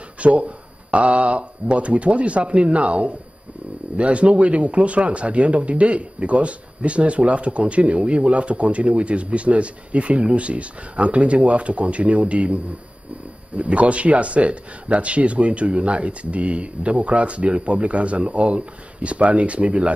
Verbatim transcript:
So, uh, but with what is happening now, there is no way they will close ranks at the end of the day, because business will have to continue. He will have to continue with his business if he loses, and Clinton will have to continue the, because she has said that she is going to unite the Democrats, the Republicans, and all Hispanics, maybe Latinos.